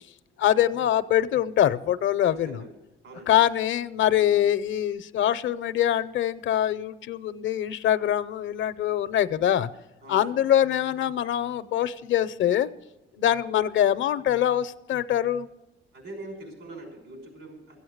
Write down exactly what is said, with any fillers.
అదేమో పెడుతూ ఉంటారు ఫోటోలు అవిను. అవును. కానీ మరి ఈ సోషల్ మీడియా అంటే ఇంకా యూట్యూబ్ ఉంది, ఇన్‌స్టాగ్రాము ఇలాంటివి ఉన్నాయి కదా! అవును. అందులోనేమైనా మనం పోస్ట్ చేస్తే దానికి మనకి అమౌంట్ ఎలా వస్తుందంటారు? అదే నేను తెలుసుకున్నానండి. యూట్యూబ్‌లో ఆహ్,